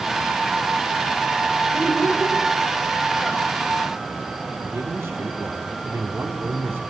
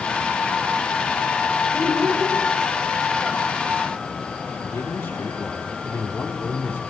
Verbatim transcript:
It is true. I mean, one almost